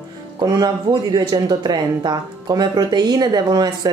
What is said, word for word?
con una V di duecentotrenta. Come proteine devono essere